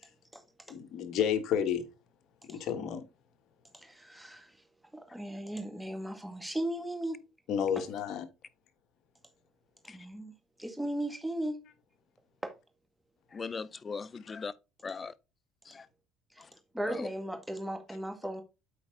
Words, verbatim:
The J Pretty. You talking about? Oh, yeah, your name on my phone. Sheeny Weeny. No, it's not. Mm-hmm. It's Weeny Sheeny. Went up to a hundred dollar prize. Bird's oh. name is my in my phone.